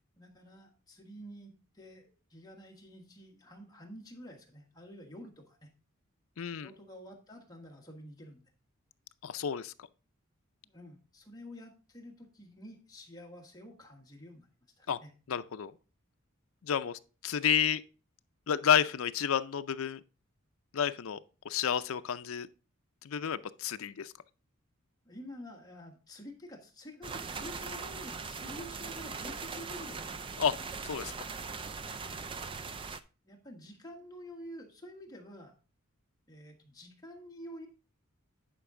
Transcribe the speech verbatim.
だから釣りに行って日がないいちにち半、半日ぐらいですかね。あるいは夜とかね。仕うん。事が終わった後なんなら遊びに行けるんで。あ、そうですか。うん。それをやってる時に幸せを感じるようになりましたかあ、ね。なるほど。じゃあもう釣りラライフの一番の部分、ライフのこう幸せを感じる部分はやっぱ釣りですか？今はあ釣りっていうか、正確には釣りっていうよりは釣りっていうのは本当にいいんですよ。あ、そうですか。やっぱり時間の余裕、そういう意味では、えーと時間に余裕